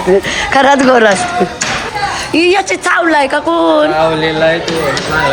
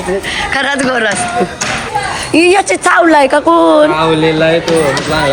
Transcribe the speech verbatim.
खरंच गोर असतो. याची चावलाय का कोण? चावलेला आहे तो.